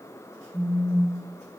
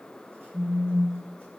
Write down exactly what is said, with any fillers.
(no speech)